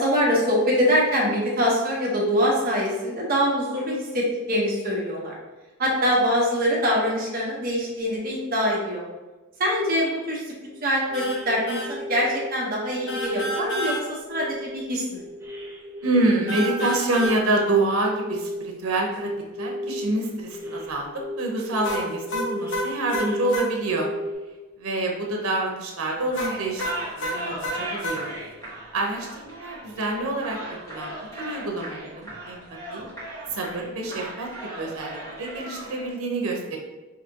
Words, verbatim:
Hastalarla sohbet ederken meditasyon ya da dua sayesinde daha huzurlu hissettiklerini söylüyorlar. Hatta bazıları davranışlarının değiştiğini de iddia ediyor. Sence bu tür spiritüel pratikler insanı gerçekten daha iyi biri yapar mı yoksa sadece bir his mi? Hımm, meditasyon ya da dua gibi spiritüel pratikler kişinin stresini azaltıp duygusal dengesini bulmasına yardımcı olabiliyor ve bu da davranışlarda olumlu değişikliklere yol açabiliyor. Araştırmalar düzenli olarak yapılan bu tür uygulamaların empati, sabır ve şefkat gibi özellikleri geliştirebildiğini gösteriyor.